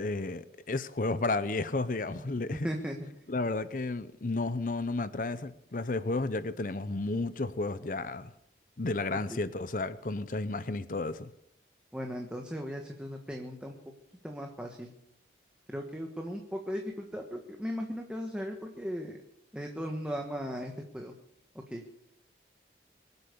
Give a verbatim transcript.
eh, es juego para viejos, digámosle. La verdad que no, no, no me atrae esa clase de juegos, ya que tenemos muchos juegos ya de la gran siete, o sea, con muchas imágenes y todo eso. Bueno, entonces voy a hacerte una pregunta un poquito más fácil. Creo que con un poco de dificultad, pero que me imagino que vas a saber porque eh, todo el mundo ama este juego. Ok.